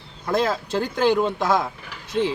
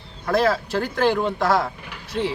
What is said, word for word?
ಹಳೆಯ ಚರಿತ್ರೆ ಇರುವಂತಹ ಶ್ರೀ